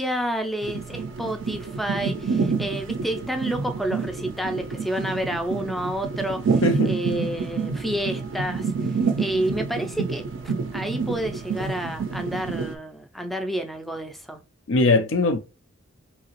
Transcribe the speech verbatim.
Spotify, eh, viste, están locos con los recitales que se van a ver a uno, a otro, eh, fiestas, eh, y me parece que ahí puede llegar a andar, andar bien algo de eso. Mira, tengo